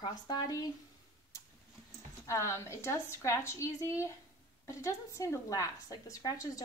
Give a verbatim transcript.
crossbody. Um, it does scratch easy, but it doesn't seem to last. Like the scratches don't